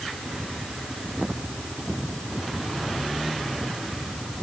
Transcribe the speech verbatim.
(no speech)